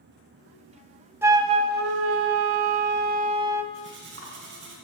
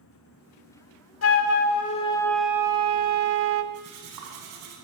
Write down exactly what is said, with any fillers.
(no speech)